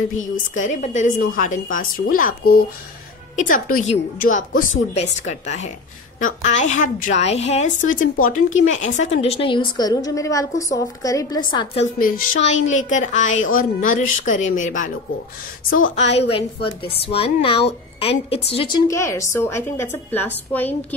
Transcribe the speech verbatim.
भी यूज करे, but there is no hard and fast rule. आपको इट्स अप टू यू, जो आपको सूट बेस्ट करता है. Now I have dry hair, so it's important कि मैं ऐसा कंडीशनर यूज करूं जो मेरे बाल को सॉफ्ट करे प्लस साथ साथ में शाइन लेकर आए और नरिश करे मेरे बालों को. सो I went for this one now and it's rich in care, so I think that's a plus point.